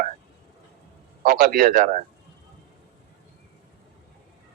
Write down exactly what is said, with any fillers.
मौका दिया जा रहा है।